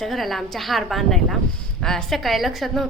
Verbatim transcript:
त्या घराला आमच्या हार बांधायला. सकाळी लक्षात नव्हतं